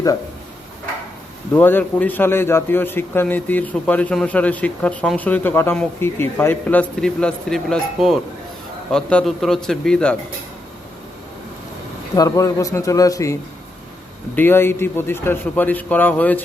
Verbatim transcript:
দু হাজার কুড়ি সালে জাতীয় শিক্ষানীতির সুপারিশ অনুসারে শিক্ষার সংশোধিত কাঠামো কি কি? Five plus three plus three plus four, অর্থাৎ উত্তর হচ্ছে বি দাগ। তারপরের প্রশ্নে চলে আসি, ডিআইইটি প্রতিষ্ঠার সুপারিশ করা হয়েছে